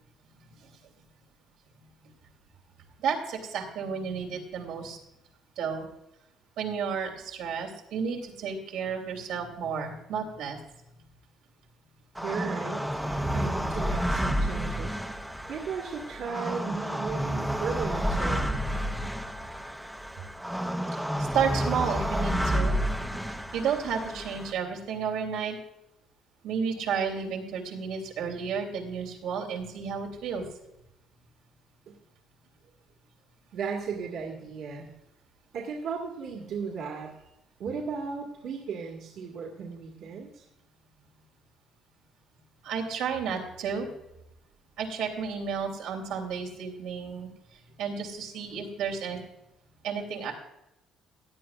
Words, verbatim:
That's exactly when you need it the most, though. When you're stressed, you need to take care of yourself more, not less. You're right. I need to make some changes. Maybe I should try eating a little less. Start small if you need to. You don't have to change everything overnight. Maybe try leaving thirty minutes earlier than usual and see how it feels. That's a good idea. I can probably do that. What about weekends? Do you work on weekends? I try not to. I check my emails on Sundays evening and just to see if there's any, anything